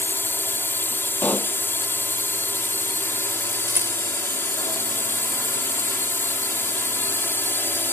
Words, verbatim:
(no speech)